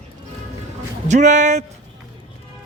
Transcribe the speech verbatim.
Cüneyt!